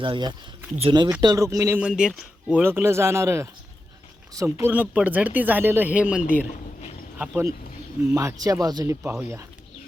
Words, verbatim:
जाऊया. जुनं विठ्ठल रुक्मिणी मंदिर ओळखलं जाणारं संपूर्ण पडझडती झालेलं हे मंदिर आपण मागच्या बाजूने पाहूया.